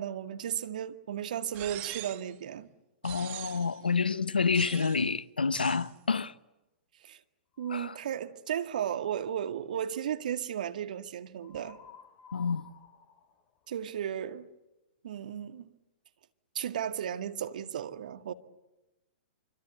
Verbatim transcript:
那我们这次没有，我们上次没有去到那边。哦，我就是特地去那里登山。嗯，太真好，我我我其实挺喜欢这种行程的，哦，就是嗯，去大自然里走一走，然后